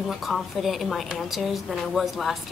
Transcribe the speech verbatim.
more confident in my answers than I was last year.